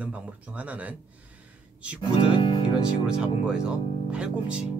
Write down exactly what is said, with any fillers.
방법 중 하나는 G코드 이런 식으로 잡은 거에서 팔꿈치